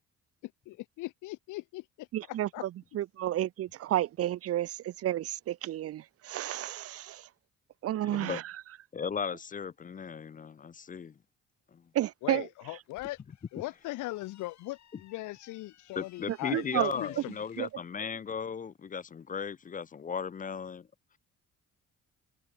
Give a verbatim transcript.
Be careful, the fruit bowl. It gets quite dangerous. It's very sticky and. Yeah, a lot of syrup in there, you know. I see. Wait, ho- what? What the hell is going? What man? See, The Shorty, the I just P T R, you know, we got some mango, we got some grapes, we got some watermelon.